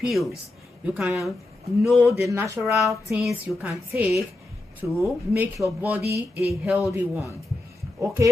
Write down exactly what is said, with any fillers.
pills. You can know the natural things you can take to make your body a healthy one. Okay.